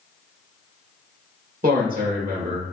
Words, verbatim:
Florence, I remember.